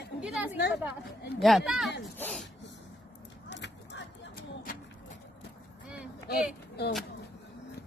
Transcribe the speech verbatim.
Yan. Eh. Oh.